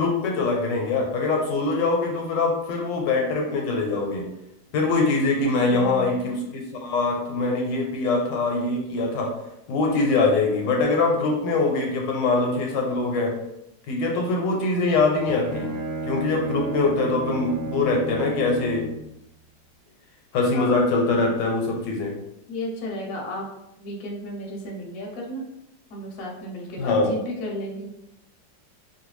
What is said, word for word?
Group में चला करेंगे यार। अगर आप सोलो जाओगे तो फिर आप फिर वो बैड ट्रिप में चले जाओगे। फिर वही चीज है कि मैं यहाँ आई थी उसके साथ, मैंने ये पिया था, ये किया था, वो चीजें आ जाएगी। बट अगर आप ग्रुप में होगे कि अपन मान लो छह सात लोग हैं, ठीक है, तो फिर वो चीजें याद ही नहीं आती। क्योंकि जब ग्रुप में होता है तो अपन वो रहते हैं ना कि ऐसे हंसी मजाक चलता रहता है, वो सब चीजें। ये अच्छा रहेगा, आप वीकेंड में मेरे से मिल लिया करना, हम लोग साथ में मिलके बातचीत हाँ। भी कर लेंगे।